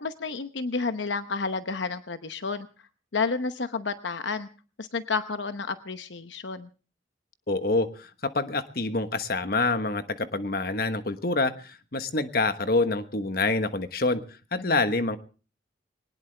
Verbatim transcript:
mas naiintindihan nila ang kahalagahan ng tradisyon, lalo na sa kabataan, mas nagkakaroon ng appreciation. Oo, kapag aktibong kasama ang mga tagapagmana ng kultura, mas nagkakaroon ng tunay na koneksyon at lalim ang